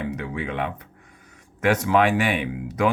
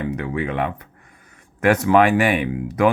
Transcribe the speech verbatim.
The wiggle up. That's my name. Don't